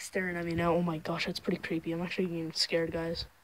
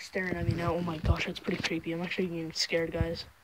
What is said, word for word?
staring at me now. Oh my gosh, that's pretty creepy. I'm actually getting scared, guys.